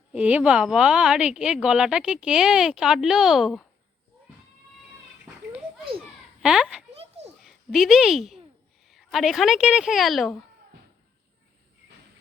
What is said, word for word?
এ বাবা, আর এর গলাটাকে কে কাটলো? হ্যাঁ দিদি, আর এখানে কে রেখে গেল?